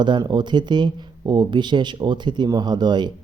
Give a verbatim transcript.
প্রধান অতিথি ও বিশেষ অতিথি মহোদয়।